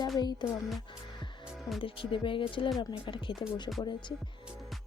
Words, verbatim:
যাবেই। তো আমরা আমাদের খিদে পেয়ে গেছিলো আর আমরা এখানে খেতে বসে পড়েছি।